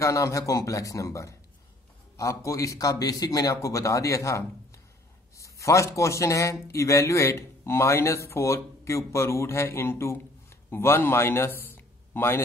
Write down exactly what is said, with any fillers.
का नाम है कॉम्प्लेक्स नंबर। आपको इसका बेसिक मैंने आपको बता दिया था। फर्स्ट क्वेश्चन है इवेल्युएट माइनस फोर के ऊपर रूट है इंटू वन माइनस माइनस